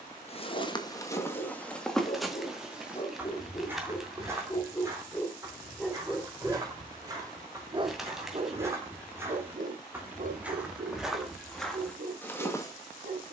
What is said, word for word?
(no speech)